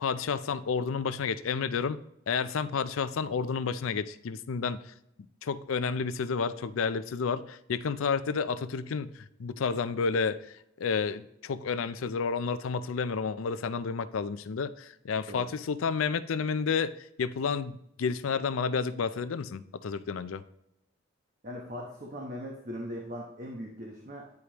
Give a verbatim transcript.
padişahsan ordunun başına geç. Emrediyorum. Eğer sen padişahsan ordunun başına geç gibisinden çok önemli bir sözü var. Çok değerli bir sözü var. Yakın tarihte de Atatürk'ün bu tarzdan böyle e, çok önemli sözleri var. Onları tam hatırlayamıyorum. Onları senden duymak lazım şimdi. Yani Fatih Tabii. Sultan Mehmet döneminde yapılan gelişmelerden bana birazcık bahsedebilir misin Atatürk'ten önce? Yani Fatih Sultan Mehmet döneminde yapılan en büyük gelişme